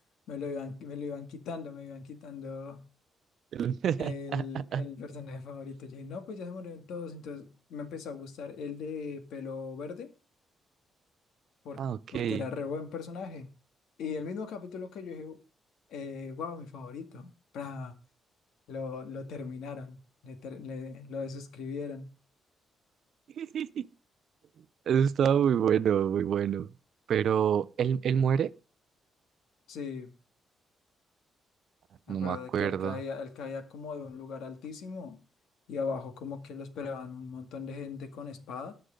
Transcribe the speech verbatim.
Me lo iban, me lo iban quitando, me iban quitando el, el personaje favorito. Yo dije, no, pues ya se murieron todos. Entonces me empezó a gustar el de pelo verde, por, Ah, ok. porque era re buen personaje. Y el mismo capítulo que yo dije, eh, wow, mi favorito. Pra, lo, lo terminaron, le ter- le- lo desuscribieron. Eso estaba muy bueno, muy bueno. Pero, ¿él, él muere? Sí, me No me acuerdo de que él acuerdo. caía, él caía como de un lugar altísimo y abajo como que lo esperaban un montón de gente con espada.